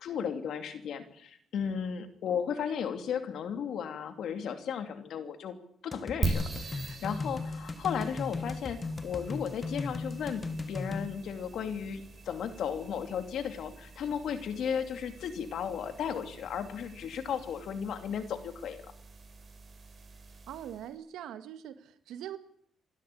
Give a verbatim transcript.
住了一段时间。嗯，我会发现有一些可能路啊，或者是小巷什么的，我就不怎么认识了。然后后来的时候，我发现我如果在街上去问别人这个关于怎么走某一条街的时候，他们会直接就是自己把我带过去，而不是只是告诉我说你往那边走就可以了。哦，原来是这样，就是直接